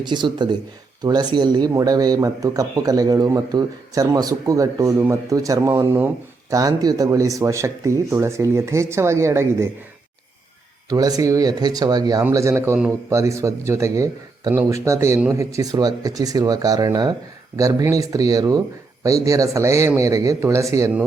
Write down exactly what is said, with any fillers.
ಹೆಚ್ಚಿಸುತ್ತದೆ. ತುಳಸಿಯಲ್ಲಿ ಮೊಡವೆ ಮತ್ತು ಕಪ್ಪು ಕಲೆಗಳು ಮತ್ತು ಚರ್ಮ ಸುಕ್ಕುಗಟ್ಟುವುದು ಮತ್ತು ಚರ್ಮವನ್ನು ಕಾಂತಿಯುತಗೊಳಿಸುವ ಶಕ್ತಿ ತುಳಸಿಯಲ್ಲಿ ಯಥೇಚ್ಛವಾಗಿ ಅಡಗಿದೆ. ತುಳಸಿಯು ಯಥೇಚ್ಛವಾಗಿ ಆಮ್ಲಜನಕವನ್ನು ಉತ್ಪಾದಿಸುವ ಜೊತೆಗೆ ತನ್ನ ಉಷ್ಣತೆಯನ್ನು ಹೆಚ್ಚಿಸಿರುವ ಹೆಚ್ಚಿಸಿರುವ ಕಾರಣ ಗರ್ಭಿಣಿ ಸ್ತ್ರೀಯರು ವೈದ್ಯರ ಸಲಹೆ ಮೇರೆಗೆ ತುಳಸಿಯನ್ನು